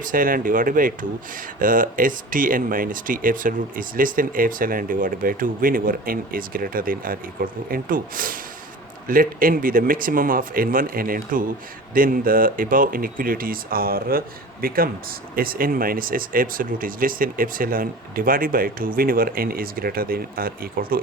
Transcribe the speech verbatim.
epsilon divided by two, uh, S T n minus T absolute is less than epsilon divided by two whenever n is greater than or equal to n two. Let n be the maximum of n one and n two, then the above inequalities are becomes Sn minus S absolute is less than epsilon divided by two whenever n is greater than or equal to